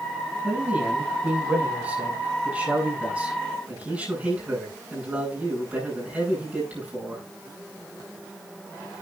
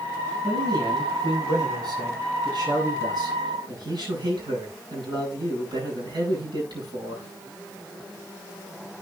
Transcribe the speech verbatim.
And in the end, Queen Guinevere said, "It shall be thus, that he shall hate her, and love you better than ever he did before."